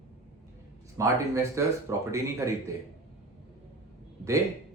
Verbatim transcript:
smart investors property नहीं खरीदते, दे